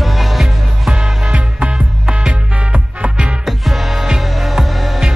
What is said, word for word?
(no speech)